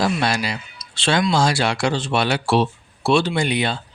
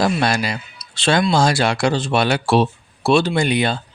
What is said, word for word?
तब मैंने स्वयं वहाँ जाकर उस बालक को गोद में लिया